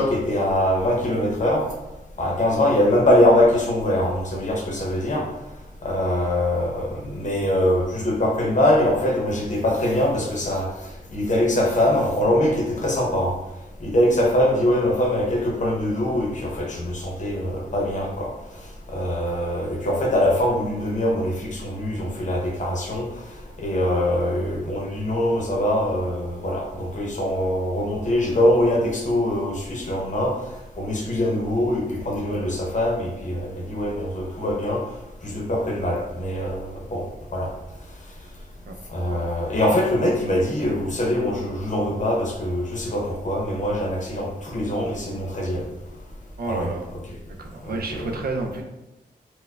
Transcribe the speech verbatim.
qui était à vingt kilomètres heure. À quinze vingt, il n'y avait même pas les airbags qui sont ouverts, hein, donc ça veut dire ce que ça veut dire. Euh, mais euh, plus de peur que de mal, et en fait, j'étais pas très bien parce que ça, il était avec sa femme, alors le mec était très sympa. Hein. Il était avec sa femme, il dit ouais, ma femme a quelques problèmes de dos, et puis en fait, je me sentais euh, pas bien, quoi. Euh, et puis en fait, à la fin, au bout d'une demi-heure, bon, les flics sont venus, ils ont fait la déclaration, et euh, bon, ils dit non, ça va, euh, voilà. Donc ils sont remontés, j'ai pas envoyé un texto euh, aux Suisses le lendemain, pour m'excuser à nouveau, et puis prendre des nouvelles de sa femme, et puis euh, elle dit ouais, non, tout va bien, plus de peur que de mal, mais euh, bon, voilà. Euh, et en fait, le mec, il m'a dit, vous savez, moi je, je vous en veux pas, parce que je sais pas pourquoi, mais moi j'ai un accident tous les ans, et c'est mon treizième. Oh là là, ok, d'accord. Ouais, le chiffre treize en plus.